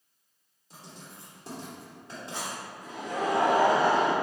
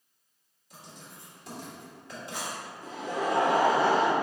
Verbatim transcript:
(no speech)